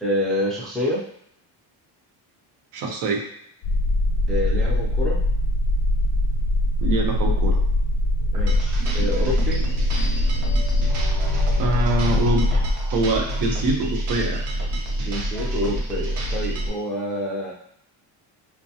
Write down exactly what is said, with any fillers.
آه، شخصية. شخصية. آه، ليه علاقة بالكورة. ليه علاقة بالكورة. ماشي. آه، أوروبي. آه، أوروبي. هو جنسيته أوروبية يعني. جنسيته أوروبية. طيب هو